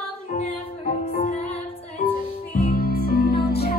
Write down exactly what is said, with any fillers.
I'll never accept a defeat.